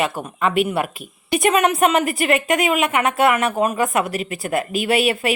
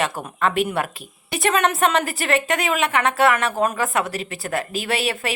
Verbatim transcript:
ക്കും അബിൻ വർക്കി. തിരിച്ചുപണം സംബന്ധിച്ച് വ്യക്തതയുള്ള കണക്കാണ് കോൺഗ്രസ് അവതരിപ്പിച്ചത്. ഡിവൈഎഫ്ഐ